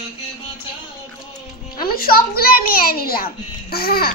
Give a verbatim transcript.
আমি সবগুলো নিয়ে নিলাম।